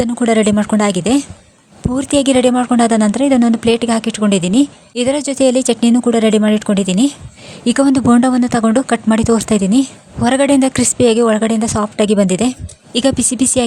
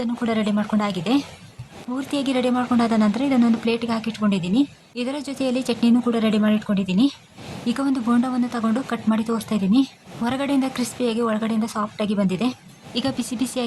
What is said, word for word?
ಇದನ್ನು ಕೂಡ ರೆಡಿ ಮಾಡ್ಕೊಂಡಾಗಿದೆ. ಪೂರ್ತಿಯಾಗಿ ರೆಡಿ ಮಾಡ್ಕೊಂಡಾದ ನಂತರ ಇದನ್ನೊಂದು ಪ್ಲೇಟಿಗೆ ಹಾಕಿಟ್ಕೊಂಡಿದ್ದೀನಿ. ಇದರ ಜೊತೆಯಲ್ಲಿ ಚಟ್ನಿನೂ ಕೂಡ ರೆಡಿ ಮಾಡಿ ಇಟ್ಕೊಂಡಿದ್ದೀನಿ. ಈಗ ಒಂದು ಬೋಂಡವನ್ನು ತಗೊಂಡು ಕಟ್ ಮಾಡಿ ತೋರಿಸ್ತಾ ಇದ್ದೀನಿ. ಹೊರಗಡೆಯಿಂದ ಕ್ರಿಸ್ಪಿಯಾಗಿ ಒಳಗಡೆಯಿಂದ ಸಾಫ್ಟಾಗಿ ಬಂದಿದೆ. ಈಗ ಬಿಸಿ ಬಿಸಿ